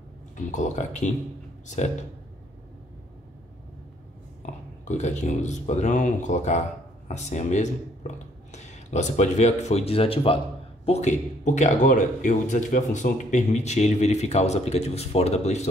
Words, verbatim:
Vamos colocar aqui, certo? Ó, clicar aqui em uso padrão, vamos colocar a senha mesmo, pronto. Agora você pode ver que foi desativado. Por quê? Porque agora eu desativei a função que permite ele verificar os aplicativos fora da Play Store.